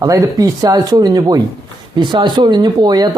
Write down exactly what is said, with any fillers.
അതായത് പിശാച് ഒഴിഞ്ഞു പോയി. പിശാച് ഒഴിഞ്ഞു പോയ